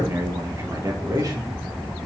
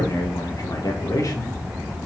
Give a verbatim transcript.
Engineering, one for my declaration.